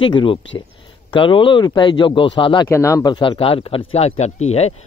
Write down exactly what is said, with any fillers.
आर्थिक रूप से करोड़ों रुपए जो गौशाला के नाम पर सरकार खर्चा करती है